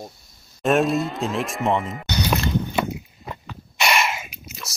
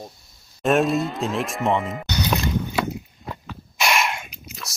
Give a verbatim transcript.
Early the next morning,